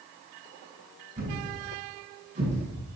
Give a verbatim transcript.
(no speech)